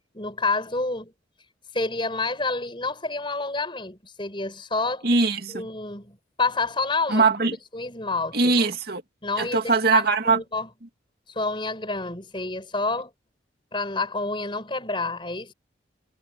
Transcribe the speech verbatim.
No caso, seria mais ali, não seria um alongamento, seria só Isso, um, passar só na unha, uma como se bli- fosse um esmalte, né? isso. Não Eu ia tô fazendo deixar agora uma sua, sua unha grande, você ia só para a unha não quebrar, é isso?